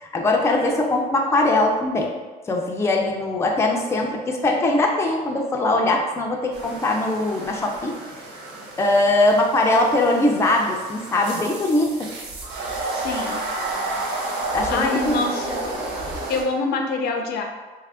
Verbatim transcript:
Agora eu quero ver se eu compro uma aquarela também, que eu vi ali no, até no centro aqui, espero que ainda tenha quando eu for lá olhar, porque senão eu vou ter que comprar no, na Shopee. Uh, uma aquarela perolizada, assim, sabe? Bem bonita. Sim. Achei Ai, muito nossa, eu amo material de arte.